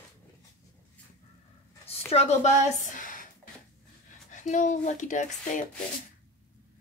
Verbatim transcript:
Struggle bus. No, Lucky Duck, stay up there.